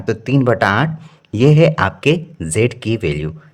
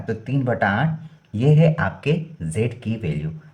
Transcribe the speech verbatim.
तो तीन बटा आठ ये है आपके z की वैल्यू।